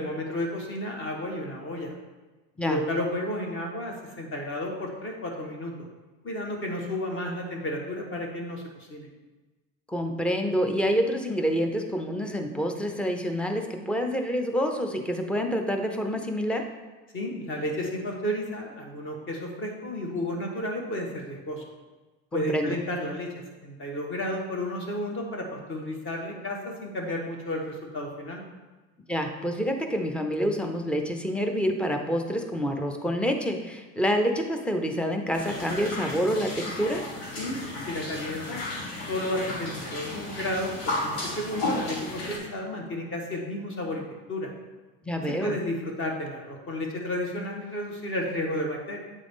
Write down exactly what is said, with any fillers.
termómetro de cocina, agua y una olla. Ya. Coloca los huevos en agua a sesenta grados por tres cuatro minutos, cuidando que no suba más la temperatura para que no se cocinen. Comprendo. ¿Y hay otros ingredientes comunes en postres tradicionales que puedan ser riesgosos y que se puedan tratar de forma similar? Sí, la leche sin pasteurizar, algunos quesos frescos y jugos naturales pueden ser riesgosos. Puedes Comprendo. calentar la leche a setenta y dos grados por unos segundos para pasteurizarla en casa sin cambiar mucho el resultado final. Ya, pues fíjate que en mi familia usamos leche sin hervir para postres como arroz con leche. ¿La leche pasteurizada en casa cambia el sabor o la textura? Sí, si la calientas solo a setenta y dos grados por quince segundos, la leche pasteurizada mantiene casi el mismo sabor y textura. Ya Así veo. puedes disfrutar del arroz con leche tradicional y reducir el riesgo de bacterias.